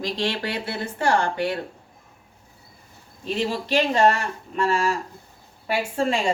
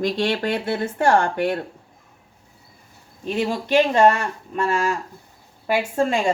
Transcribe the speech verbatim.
మీకు ఏ పేరు తెలిస్తే ఆ పేరు. ఇది ముఖ్యంగా మన పెట్స్ ఉన్నాయి కదా